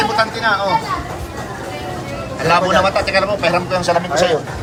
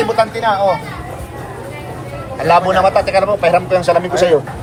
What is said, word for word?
Butante na, oh. Ang labo na mata, teka lang mo, pahiram ko yung salamin ko sa'yo.